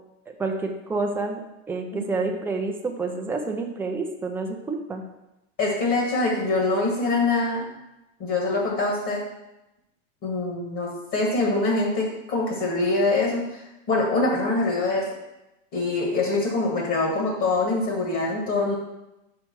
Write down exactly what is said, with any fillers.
cualquier cosa eh, que sea de imprevisto, pues es eso, un imprevisto, no es su culpa. Es que el hecho de que yo no hiciera nada, yo se lo he contado a usted, no sé si alguna gente como que se ríe de eso. Bueno, una persona se rió de eso y eso hizo como, me creó como toda una inseguridad en torno